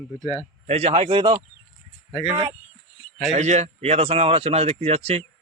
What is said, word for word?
দুটা এই যে হাই করে দাও, হাই করে দাও। এই যে ইয়াদের সঙ্গে আমরা চুনা দেখতে যাচ্ছি।